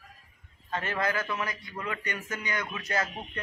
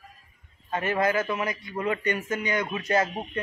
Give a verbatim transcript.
আরে ভাইরা, তোমার কি বলবো, টেনশন নিয়ে ঘুরছে, এক বুক